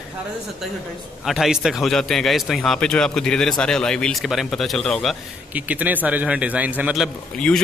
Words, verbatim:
अठारह से सत्ताईस अट्ठाईस अट्ठाईस तक हो जाते हैं गाइस। तो यहाँ पे जो है आपको धीरे धीरे सारे अलॉय व्हील्स के बारे में पता चल रहा होगा कि कितने सारे जो है डिजाइन है, मतलब यूजुअली